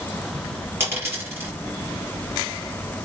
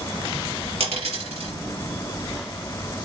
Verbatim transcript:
(no speech)